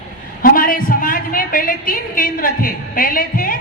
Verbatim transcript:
हमारे समाज में पहले तीन केंद्र थे। पहले थे